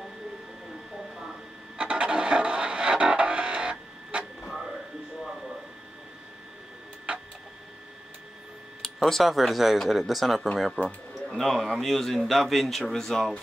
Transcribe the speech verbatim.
What software does I use edit? This is not Premiere Pro. No, I'm using DaVinci Resolve.